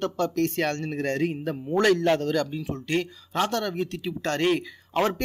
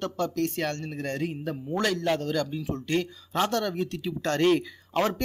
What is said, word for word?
தப்பா பேசி அழிஞ்சுக்கிறாரு இந்த மூளை இல்லாதவர் அப்படின்னு சொல்லிட்டு ராதாரவியை திட்டி விட்டாரு. அவர்